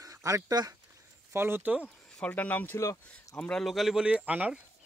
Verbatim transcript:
আরেকটা ফল হতো, ফলটার নাম ছিল আমরা লোকালি বলি আনার,